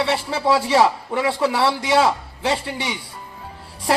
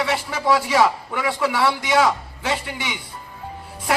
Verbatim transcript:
Waste में पहुंच गया, उन्होंने उसको नाम दिया वेस्ट इंडीज।